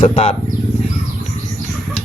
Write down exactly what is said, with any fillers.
สตาร์ท